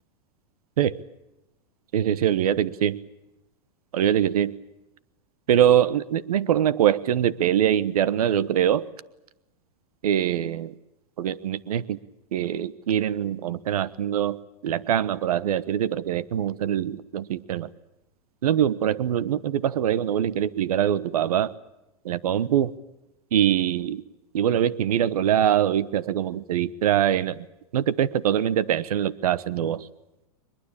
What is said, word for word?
Sí, sí, sí, sí, olvídate que sí, olvídate que sí. Pero n- n- no es por una cuestión de pelea interna, yo creo, eh, porque no no es que, que quieren o me están haciendo la cama, por así decirte, para que dejemos usar el- los sistemas. Lo que, por ejemplo, ¿no, no te pasa por ahí cuando vos le querés explicar algo a tu papá en la compu y, y vos lo ves que mira a otro lado, ¿viste? Hace como que se distrae, no, no te presta totalmente atención en lo que estás haciendo vos.